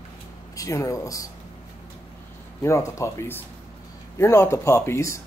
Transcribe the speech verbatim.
What you doing, Rillis? You're not the puppies. You're not the puppies.